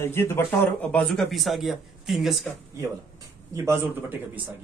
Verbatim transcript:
ये दुपट्टा और बाजू का पीस आ गया तीन गज का, ये वाला ये बाजू और दुपट्टे का पीस आ गया।